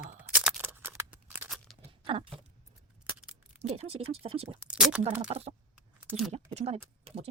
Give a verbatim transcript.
하나. 이게 삼십이, 삼십사, 삼십오야. 왜 중간에 하나 빠졌어? 무슨 일이야? 왜 중간에 뭐지?